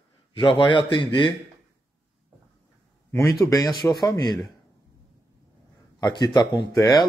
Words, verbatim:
já vai atender muito bem a sua família. Aqui está com tela.